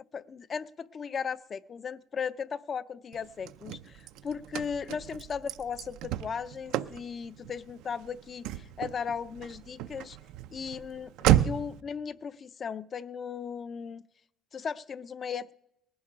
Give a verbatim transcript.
ando para te ligar há séculos, ando para tentar falar contigo há séculos, porque nós temos estado a falar sobre tatuagens e tu tens-me estado aqui a dar algumas dicas e hum, eu, na minha profissão, tenho... hum, Tu sabes, temos uma app